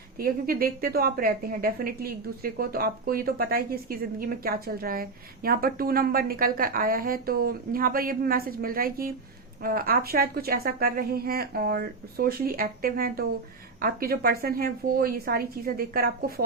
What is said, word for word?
ठीक है, क्योंकि देखते तो आप रहते हैं डेफिनेटली एक दूसरे को, तो आपको ये तो पता है कि इसकी जिंदगी में क्या चल रहा है। यहाँ पर टू नंबर निकल कर आया है, तो यहाँ पर ये भी मैसेज मिल रहा है कि आप शायद कुछ ऐसा कर रहे हैं और सोशली एक्टिव हैं, तो आपके जो पर्सन है वो ये सारी चीजें देखकर आपको